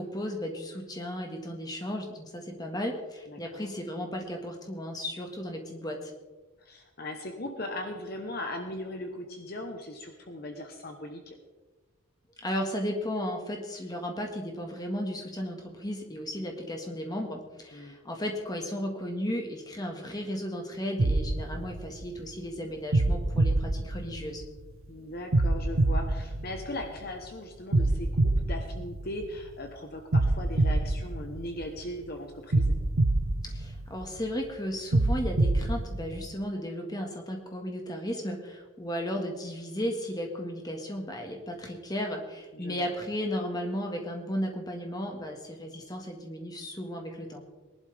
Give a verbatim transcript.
propose, bah, du soutien et des temps d'échange, donc ça, c'est pas mal. Mais après, D'accord. c'est vraiment pas le cas pour tout, hein, surtout dans les petites boîtes. Ouais, ces groupes arrivent vraiment à améliorer le quotidien ou c'est surtout, on va dire, symbolique? Alors ça dépend, hein, en fait, leur impact, il dépend vraiment du soutien de l'entreprise et aussi de l'application des membres. Mmh. En fait, quand ils sont reconnus, ils créent un vrai réseau d'entraide et généralement, ils facilitent aussi les aménagements pour les pratiques religieuses. D'accord, je vois. Mais est-ce que la création justement de ces groupes d'affinités, heu, provoque parfois des réactions, heu, négatives dans l'entreprise? Alors c'est vrai que souvent, il y a des craintes, bah, justement de développer un certain communautarisme ou alors de diviser si la communication, bah, elle est pas très claire. Je Mais vois. après, normalement, avec un bon accompagnement, bah, ces résistances, elles diminuent souvent avec le temps.